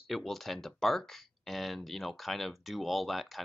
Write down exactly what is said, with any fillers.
it will tend to bark and, you know, kind of do all that kind